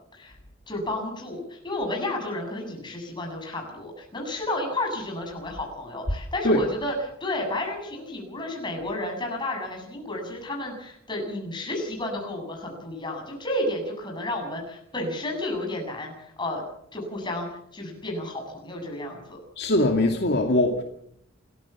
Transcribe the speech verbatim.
就是帮助，因为我们亚洲人可能饮食习惯都差不多，能吃到一块儿去就能成为好朋友。但是我觉对，得，对白人群体，无论是美国人、加拿大人还是英国人，其实他们的饮食习惯都和我们很不一样，就这一点就可能让我们本身就有点难，呃，就互相就是变成好朋友这个样子。是的，没错的。我